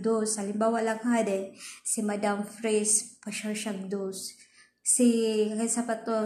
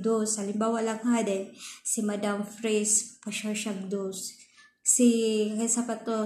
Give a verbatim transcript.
dos. Halimbawa lang ha, de, si Madam Fresh Pasher Shabdos. Si, kaysa pa to,